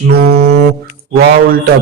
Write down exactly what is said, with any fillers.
nu, va Ooltah